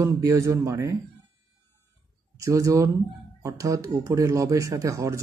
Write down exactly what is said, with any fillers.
বিয়োজন মানে যোজন অর্থাৎ উপরে লবের সাথে হর